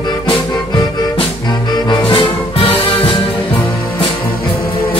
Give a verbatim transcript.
(no speech)